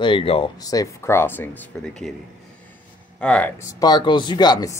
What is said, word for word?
There you go. Safe crossings for the kitty. Alright, Sparkles, you got me